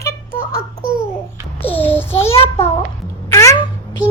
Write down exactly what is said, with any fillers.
Bakit po ako? Eh, siya po ang